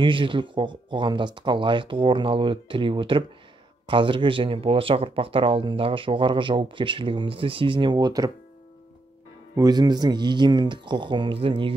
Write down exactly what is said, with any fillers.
дүниежүзілік қоғамдастыққа лайықты орын алуды тілей отырып, қазіргі және болашақ ұрпақтар алдындағы жоғарғы жауапкершілігімізді сезіне отырып, өзіміздің егемендік құқығымызды негіз